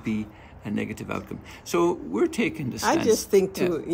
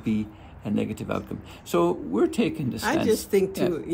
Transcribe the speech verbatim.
be a negative outcome. So we're taking the stance. I just think to